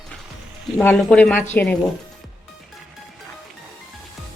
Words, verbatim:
ভালো করে মাখিয়ে নেব।